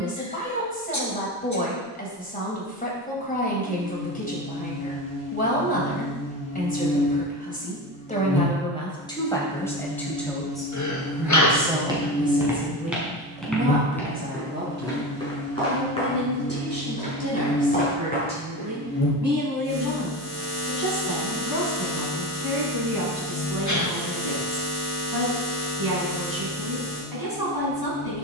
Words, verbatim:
If I don't settle that boy, as the sound of fretful crying came from the kitchen behind her. Well, mother, answered the pert hussy, throwing out of her mouth two vipers and two toads. So, insensibly, not because I loved you. I had an invitation to dinner, said Gertie timidly. Me and William John. But just then, the girls came home, very pretty off to display behind her face. But, he added more cheerfully, I guess I'll find something